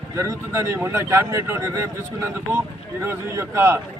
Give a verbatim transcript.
జరుగుతుందని మొన్న కేబినెట్లో నిర్ణయం తీసుకున్నందుకు ఈరోజు ఈ యొక్క